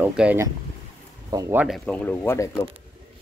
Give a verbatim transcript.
Ok nha, còn quá đẹp luôn, đồ quá đẹp luôn.